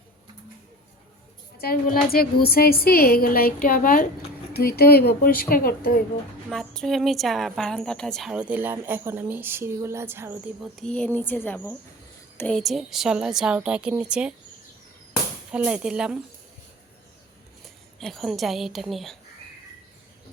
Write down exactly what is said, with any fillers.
আচারগুলা যে গুছাইছি এগুলা একটু আবার ধুইতে হইব, পরিষ্কার করতে হইব। মাত্রই আমি যা বারান্দাটা ঝাড়ু দিলাম, এখন আমি সিঁড়িগুলা ঝাড়ু দিব, দিয়ে নিচে যাব। তো এই যে শলার ঝাড়ুটাকে নিচে ফেলাই দিলাম, এখন যাই এটা নিয়ে।